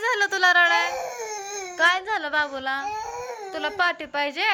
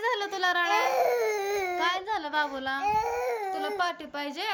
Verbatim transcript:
झालं तुला रडाय? काय झालं बाबूला? तुला पाटी पाहिजे?